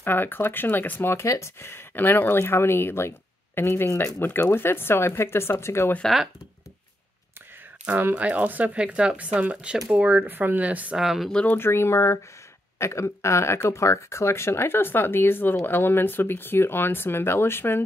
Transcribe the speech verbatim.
uh, collection, like a small kit, and I don't really have any, like, anything that would go with it, so I picked this up to go with that. Um, I also picked up some chipboard from this um, Little Dreamer Echo, uh, Echo Park collection. I just thought these little elements would be cute on some embellishments.